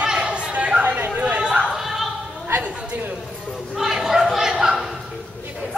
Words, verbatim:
start when I do it. I have to continue. You can